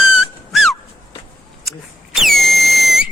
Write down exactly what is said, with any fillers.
(no speech)